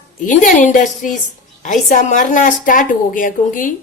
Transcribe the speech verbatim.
Indian industries ऐसा मरना start हो गया, क्योंकि